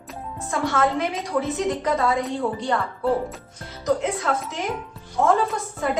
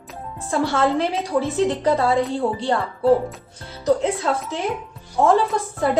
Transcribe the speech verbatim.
संभालने में थोड़ी सी दिक्कत आ रही होगी आपको। तो इस हफ्ते ऑल ऑफ अ सडन